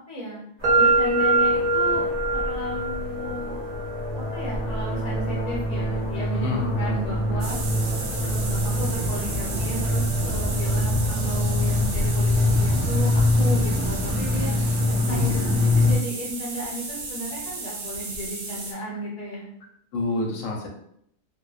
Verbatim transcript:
apa ya, bercandanya itu terlalu apa ya terlalu sensitif gitu. Dia menyebutkan hmm. bahwa aku berpoligami, terus uh, bilang kalau yang dari poligami itu aku gitu. Tapi dia kayak dijadiin candaan itu sebenarnya kan nggak boleh dijadiin candaan gitu ya. Tuh itu sangat